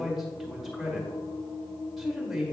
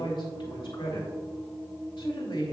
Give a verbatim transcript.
To its credit, certainly